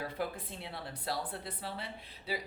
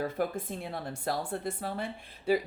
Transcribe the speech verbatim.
They're focusing in on themselves at this moment. They're